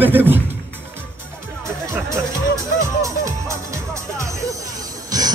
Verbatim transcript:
Vete qua.